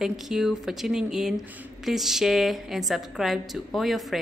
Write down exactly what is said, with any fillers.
Thank you for tuning in. Please share and subscribe to all your friends.